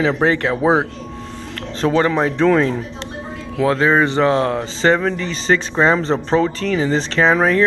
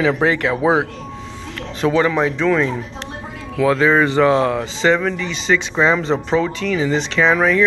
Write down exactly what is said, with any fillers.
a break at work. So what am I doing? Well, there's uh, seventy-six grams of protein in this can right here.